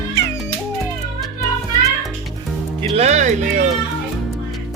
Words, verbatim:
กินเลยเร็ว